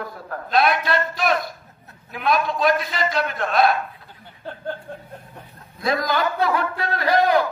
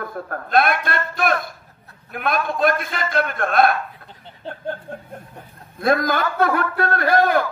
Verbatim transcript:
ನಿಮ್ಮ ಅಪ್ಪ ಕೊಟ್ಟಿಸ ಕಬಿತಾರ ನಿಮ್ಮ ಅಪ್ಪ ಹುಟ್ಟಿದ್ರೆ ಹೇಳು